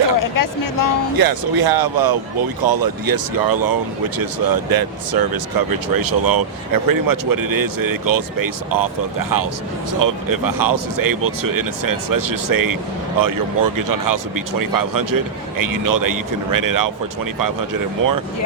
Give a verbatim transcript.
For investment loans? Yeah, so we have uh, what we call a D S C R loan, which is a debt service coverage ratio loan. And pretty much what it is, it goes based off of the house. So if, if a house is able to, in a sense, let's just say uh, your mortgage on the house would be twenty-five hundred dollars and you know that you can rent it out for twenty-five hundred dollars and more, yeah.